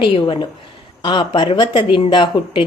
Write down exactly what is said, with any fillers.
ಪಡೆಯುವನು. ಆ ಪರ್ವತದಿಂದ ಹುಟ್ಟಿದ